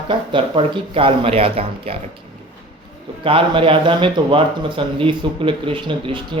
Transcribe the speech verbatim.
का तर्पण की काल मर्यादा हम क्या रखेंगे। तो काल मर्यादा में तो वर्तम संधि शुक्ल कृष्ण दृष्टि